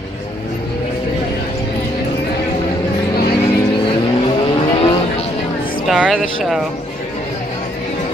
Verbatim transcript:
Star of the show.